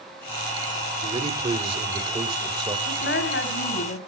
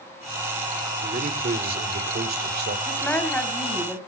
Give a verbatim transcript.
I'm very pleased in the taste of stuff. The smell has been good.